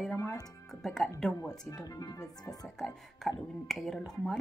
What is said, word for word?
لما بقى دوت يدوم بس فسكاي قالوا نقير لكم